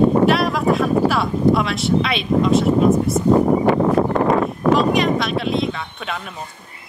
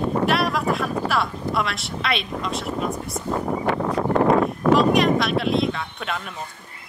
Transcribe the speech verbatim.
Der ble det hentet av en, en av kjøttmannsbussene. Mange berger livet på denne måten.